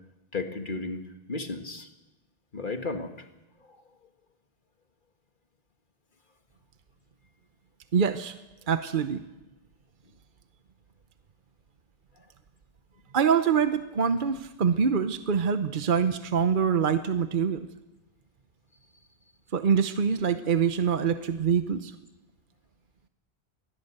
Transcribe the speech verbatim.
tech during missions, right or not? Yes, absolutely. I also read that quantum f- computers could help design stronger, lighter materials for industries like aviation or electric vehicles.